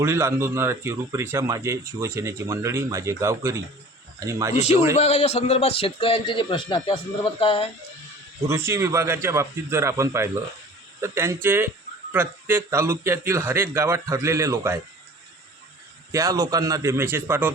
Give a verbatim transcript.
पुढील आंदोलनाची रूपरेषा माझे शिवसेनेची मंडळी, माझे गावकरी आणि माझे कृषी विभागाच्या संदर्भात शेतकऱ्यांचे जे प्रश्न आहेत त्या संदर्भात काय आहे? कृषी विभागाच्या बाबतीत जर आपण पाहिलं तर त्यांचे प्रत्येक तालुक्यातील हर एक गावात ठरलेले लोक आहेत. त्या लोकांना ते मेसेज पाठवतात.